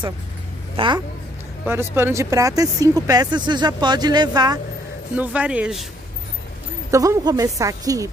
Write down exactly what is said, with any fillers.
Tá? Agora os panos de prata é cinco peças, você já pode levar no varejo. Então vamos começar aqui